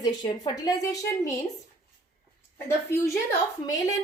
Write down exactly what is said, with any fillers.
Fertilization means the fusion of male and